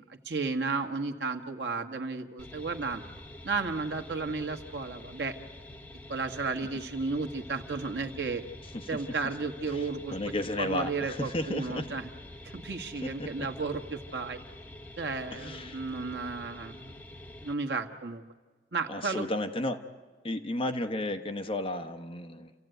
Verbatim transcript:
A cena ogni tanto guarda, ma io dico: "Cosa stai guardando?" "No, mi ha mandato la mail a scuola." Vabbè, dico lasciala lì dieci minuti, tanto non è che sei un cardiochirurgo, Non è poi che ti se ne fa va. morire qualcuno, cioè capisci anche il lavoro che fai. ceh, non non mi va comunque. Ma quello che Assolutamente no. I immagino che che ne so, la mhmm